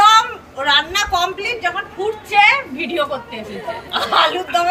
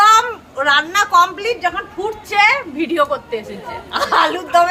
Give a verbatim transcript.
রান্না কমপ্লিট, যখন ফুটছে ভিডিও করতে এসেছে আলুর দমে।